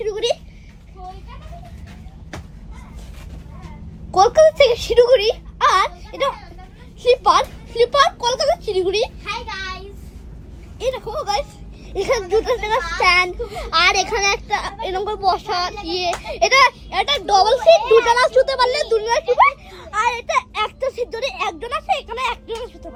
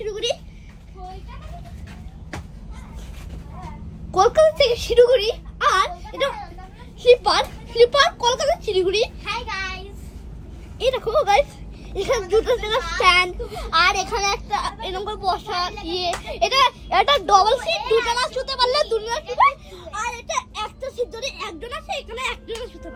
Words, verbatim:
শুরু করি কলকাতা থেকে শুরু করি আর এটা sleeper sleeper Kolkata Siliguri. Hi guys, এই দেখো গাইস এখানে জুতো রাখার স্ট্যান্ড আর এখানে একটা এরকম করে বসা দিয়ে এটা এটা ডবল সিট দুজনা শুতে পারলে দুজনা শুতে আর এটা একটা সিট ধরে একজন আছে এখানে একজন শুতে